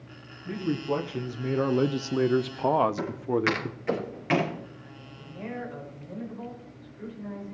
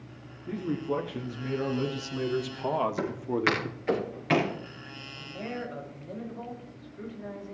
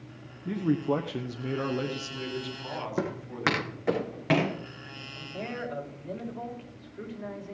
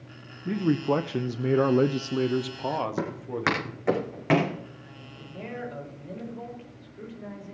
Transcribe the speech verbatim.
These reflections made our legislators pause before they could. An air of inimitable, scrutinizing